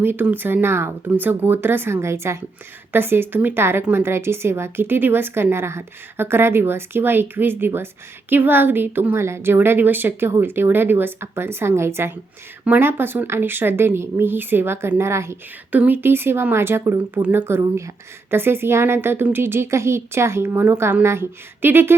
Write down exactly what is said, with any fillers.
तुम्ही तुमचं नाव, तुमचं गोत्र सांगायचं आहे. तसेच तुम्ही तारक मंत्राची सेवा किती दिवस करणार आहात, अकरा दिवस किंवा एकवीस दिवस किंवा अगदी तुम्हाला जेवढ्या दिवस शक्य होईल तेवढ्या दिवस आपण सांगायचं आहे. मनापासून आणि श्रद्धेने मी ही सेवा करणार आहे, तुम्ही ती सेवा माझ्याकडून पूर्ण करून घ्या. तसेच यानंतर तुमची जी काही इच्छा आहे, मनोकामना आहे, ती देखील